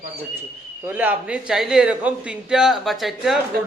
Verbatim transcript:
তাহলে আপনি চাইলে এরকম তিনটা বা চারটা